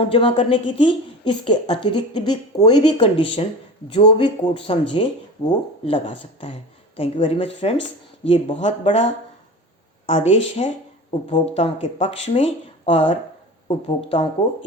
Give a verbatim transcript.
जमा करने की थी। इसके अतिरिक्त भी कोई भी कंडीशन जो भी कोर्ट समझे वो लगा सकता है। Thank you very much friends. ये बहुत बड़ा आदेश है उपभोक्ताओं के पक्ष में और उपभोक्ताओं को